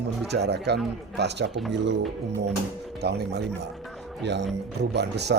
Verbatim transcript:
membicarakan pasca pemilu umum tahun lima puluh lima yang perubahan besar